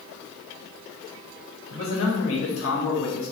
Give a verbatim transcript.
It was enough for me that Tom were with his